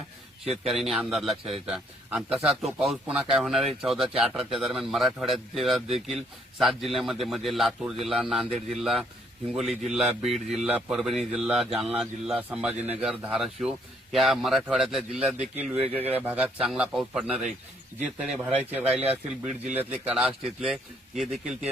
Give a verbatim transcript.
शेतकऱ्यांनी अंदाज लक्षात द्यायचा. आणि तसा तो पाऊस पुन्हा काय होणार आहे चौदा ते अठराच्या दरम्यान मराठवाड्यात देखील सात जिल्ह्यामध्ये मध्ये लातूर जिल्हा, नांदेड जिल्हा, हिंगोली जिल्हा, बीड जिल्हा, परभणी जिल्हा, जालना जिल्हा, संभाजीनगर, धाराशिव या मराठवाड्यातल्या जिल्ह्यात देखील वेगवेगळ्या भागात चांगला पाऊस पडणार आहे. जे तळे भरायचे राहिले असतील बीड जिल्ह्यातले, कडास तिथले ते देखील ते